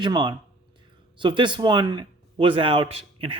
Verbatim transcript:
Digimon. So if this one was out in